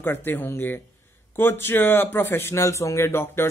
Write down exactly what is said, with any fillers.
करते होंगे, कुछ प्रोफेशनल्स होंगे, डॉक्टर्स